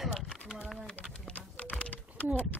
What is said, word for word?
止まらないですね。